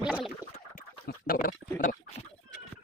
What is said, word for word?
Dapat, dapat, dapat.